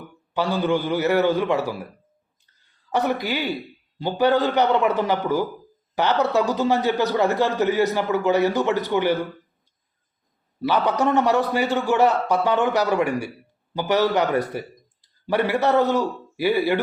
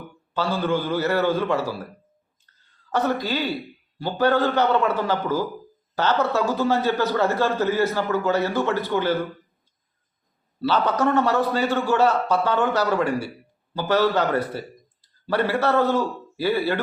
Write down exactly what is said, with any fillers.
పంతొమ్మిది రోజులు ఇరవై రోజులు పడుతుంది. అసలుకి ముప్పై రోజులు పేపర్ పడుతున్నప్పుడు పేపర్ తగ్గుతుందని చెప్పేసి కూడా అధికారులు తెలియజేసినప్పుడు కూడా ఎందుకు పట్టించుకోలేదు? నా పక్కనున్న మరో స్నేహితుడికి కూడా పద్నాలుగు రోజులు పేపర్ పడింది, ముప్పై రోజులు పేపర్ వేస్తే. మరి మిగతా రోజులు ఏ